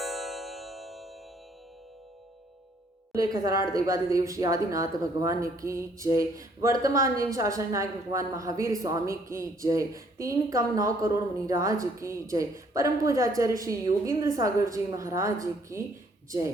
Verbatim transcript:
खतराड़ देवादिदेव श्री आदिनाथ भगवान की जय। वर्तमान जैन शासन नायक भगवान महावीर स्वामी की जय। तीन कम नौ करोड़ मुनिराज की जय। परम पूजाचार्य श्री योगींद्र सागर जी महाराज की जय।